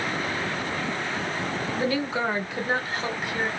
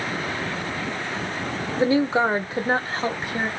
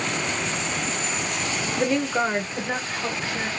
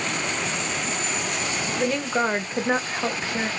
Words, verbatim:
The new guard could not help hearing.